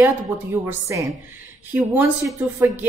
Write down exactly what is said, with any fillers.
What you were saying. He wants you to forget